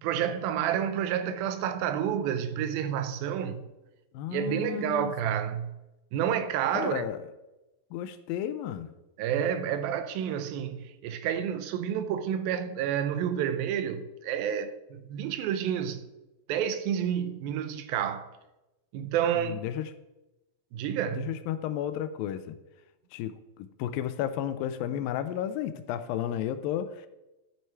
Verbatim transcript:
O Projeto Tamar é um projeto daquelas tartarugas de preservação ah, e é bem legal, cara. Não é caro, cara, é... Gostei, mano. É, é baratinho, assim. E fica aí subindo um pouquinho perto, é, no Rio Vermelho, é vinte minutinhos, dez, quinze minutos de carro. Então... Deixa eu te... Diga. Deixa eu te perguntar uma outra coisa. Te... Porque você tá falando coisas pra mim maravilhosas aí. Tu tá falando aí, eu tô...